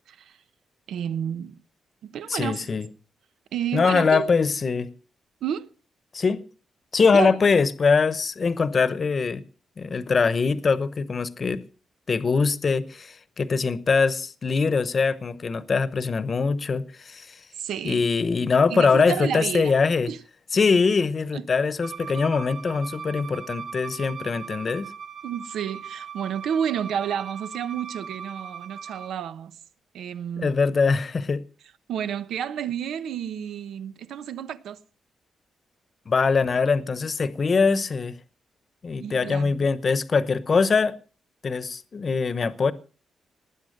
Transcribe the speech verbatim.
Em, pero Sí, bueno, sí. eh, No, bueno, ojalá tú... pues, eh, ¿Mm? sí, sí, ojalá No, pues puedas encontrar eh, el trabajito, algo que como es que te guste, que te sientas libre, o sea, como que no te vas a presionar mucho. sí. Y, y no, Y por ahora disfrutar de la disfruta este vida. viaje. Sí, disfrutar esos pequeños momentos son súper importantes siempre, ¿me entendés? Sí. Bueno, qué bueno que hablamos. Hacía mucho que no, no charlábamos. Es Em, verdad. bueno, que andes bien y estamos en contactos. Vale, Anabela, entonces te cuidas eh, y te vaya muy Igual. bien. Entonces, cualquier cosa, tienes eh, mi apoyo.